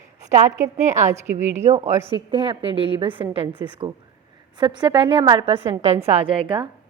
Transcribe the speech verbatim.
Start करते हैं आज की वीडियो और सीखते हैं अपने डेली बेस सेंटेंसेस को। सबसे पहले हमारे पास सेंटेंस आ जाएगा